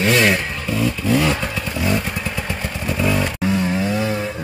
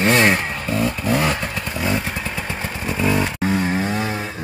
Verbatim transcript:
(no speech)